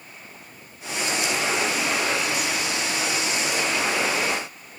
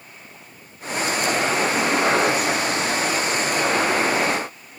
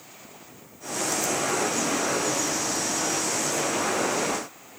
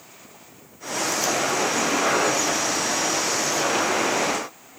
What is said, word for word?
(no speech)